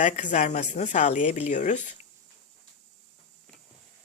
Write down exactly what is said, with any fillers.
kızarmasını sağlayabiliyoruz.